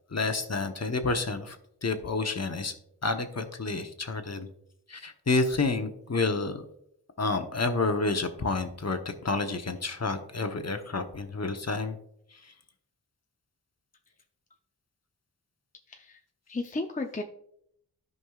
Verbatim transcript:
Less than twenty percent of the deep ocean is adequately charted. Do you think we'll um, ever reach a point where technology can track every aircraft in real time? I think we're get,